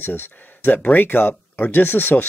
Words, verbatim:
that break up or disassociate